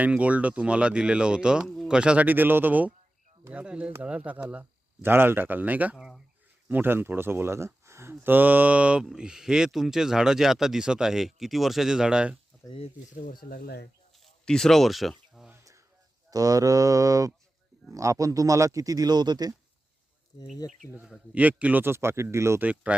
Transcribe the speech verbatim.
Shine gold तुम्हाला दिलेलं होतं, कशासाठी दिलं होतं भाऊ? झाडाला टाकायला. झाडाला टाकायला नाही का? मोठ्यानं थोडंसं बोलायचं. तर हे तुमचे झाडं जे आता दिसत आहे, किती वर्षाचे झाडं आहे? आता हे तिसरं वर्ष लागलं आहे. तिसरं वर्ष. तर आपण तुम्हाला किती दिलं होतं? ते एक किलोचं पाकिट एक किलोचंच पाकिट दिलं होतं, एक ट्राय